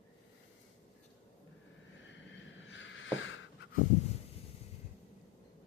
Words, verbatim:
(no speech)